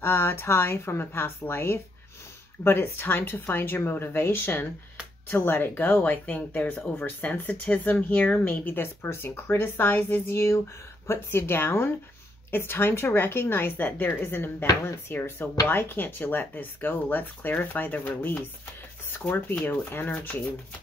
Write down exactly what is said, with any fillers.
uh, tie from a past life, but it's time to find your motivation to let it go. I think there's oversensitism here. Maybe this person criticizes you, puts you down. It's time to recognize that there is an imbalance here. So why can't you let this go? Let's clarify the release. Scorpio energy.